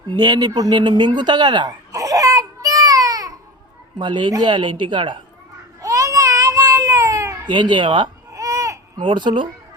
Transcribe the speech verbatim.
నేను ఇప్పుడు నిన్ను మింగుతా కదా, మళ్ళీ ఏం చేయాలి ఇంటికాడ? ఏం చేయవా? నోట్సులు